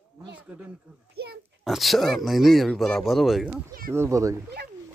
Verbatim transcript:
अच्छा नहीं नहीं अभी बराबर होएगा, किधर बढ़ेगा।